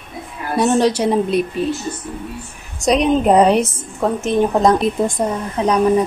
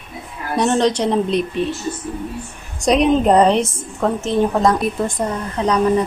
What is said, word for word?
Nanonood siya ng Blippi. So, ayan guys. Continue ko lang ito sa halaman na